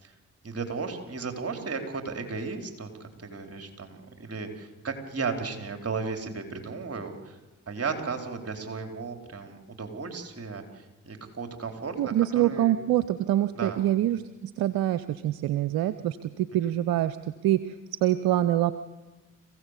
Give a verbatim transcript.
Не для того, что, не из-за того, что я какой-то эгоист, вот как ты говоришь, там, или как я, точнее, в голове себе придумываю, а я отказываю для своего прям удовольствия и какого-то Ну, комфорта, для своего который, комфорта, потому что да, я вижу, что ты страдаешь очень сильно из-за этого, что ты мгм, переживаешь, что ты свои планы ломаешь.